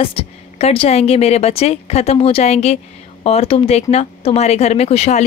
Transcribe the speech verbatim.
cut जाएंगे मेरे बच्चे, ख़त्म हो जाएंगे और तुम देखना तुम्हारे घर में खुशहाली